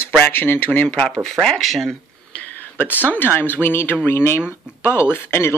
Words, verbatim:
fraction into an improper fraction, but sometimes we need to rename both and it'll